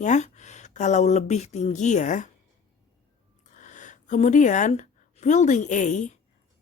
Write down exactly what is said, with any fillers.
ya. Kalau lebih tinggi ya. Kemudian building A